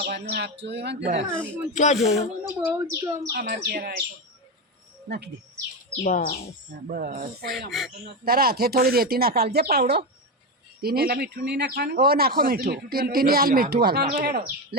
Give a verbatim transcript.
આપ જોયો ને ક્યાં જોયો અમાર ઘેર આવ્યો નાખી દે બસ બસ તારા હાથે થોડી રેતી નાખ આલજે પાવડો તીને મીઠું નહીં નાખવાનું ઓ નાખો મીઠું તીને હાલ મીઠું હાલ